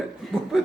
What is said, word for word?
Bu